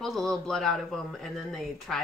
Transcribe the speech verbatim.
pulls a little blood out of him, and then they try